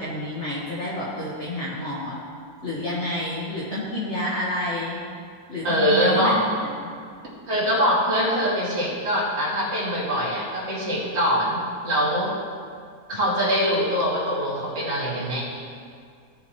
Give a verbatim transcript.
แบบนี้ไหมจะได้แบบเออไปหาหมอหรือยังไงหรือต้องกินยาอะไรหรือเออต้องไปเดินบอกเธอก็บอกเพื่อนเธอไปเช็คก่อนนะถ้าเป็นบ่อยๆอ่ะก็ไปเช็คก่อนแล้วเขาจะได้รู้ตัวว่าตกลงเขาเป็นอะไรกันแน่